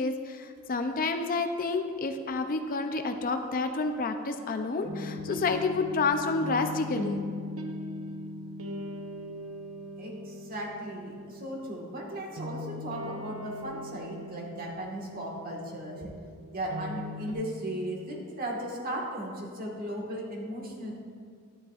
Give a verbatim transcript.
Sometimes I think if every country adopt that one practice alone, society would transform drastically. Exactly, so true. But let's also talk about the fun side, like Japanese pop culture, their anime industries, it's not just cartoons, it's a global emotional